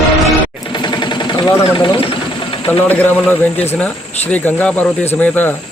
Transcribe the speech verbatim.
తల్లాడ మండలం తల్లాడ గ్రామంలో వేంచేసిన శ్రీ గంగా పార్వతీ సమేత